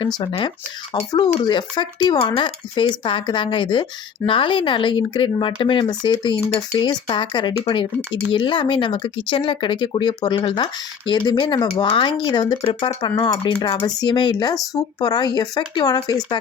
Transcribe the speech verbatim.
பேக்குன்னு சொன்னேன். அவ்வளோ ஒரு எஃபெக்டிவான ஃபேஸ் பேக்கு தாங்க இது. நாலே நாலு இன்க்ரீடியன்ட் மட்டுமே நம்ம சேர்த்து இந்த ஃபேஸ் பேக்கை ரெடி பண்ணியிருக்கோம். இது எல்லாமே நமக்கு கிச்சனில் கிடைக்கக்கூடிய பொருள்கள் தான். எதுவுமே நம்ம வாங்கி இதை வந்து ப்ரிப்பேர் பண்ணோம் அப்படின்ற அவசியமே இல்லை. சூப்பராக எஃபெக்டிவான ஃபேஸ் பேக்